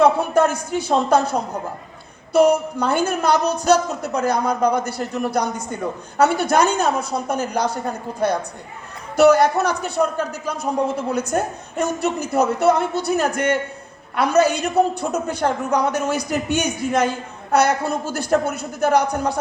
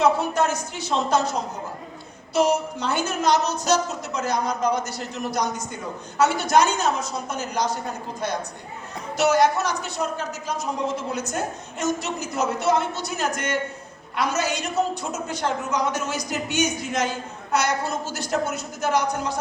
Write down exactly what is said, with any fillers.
তখন তার স্ত্রী সন্তান সম্ভবা। তো মাহিনের মা বলছে করতে পারে আমার বাবা দেশের জন্য জান দিছিল, আমি তো জানি না আমার সন্তানের লাশ এখানে কোথায় আছে। তো এখন আজকে সরকার দেখলাম সম্ভবত বলেছে এই উদ্যোগ নিতে হবে। তো আমি বুঝি না যে আমরা এইরকম ছোট প্রেশার গ্রুপ, আমাদের ওয়েস্টের পিএইচডি নাই, এখন উপদেষ্টা পরিষদে যারা আছেন